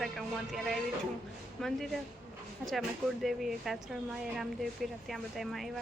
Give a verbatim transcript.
હું અત્યારે આવી છું મંદિરે. આજે અમે કુળદેવી, કાચરમાં એ રામદેવ પીર ત્યાં બધામાં આવ્યા